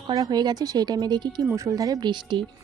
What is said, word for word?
করা হয়ে গেছে সেই টাইমে দেখি কি মুষলধারে বৃষ্টি।